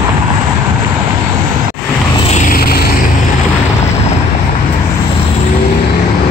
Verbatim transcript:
(no speech)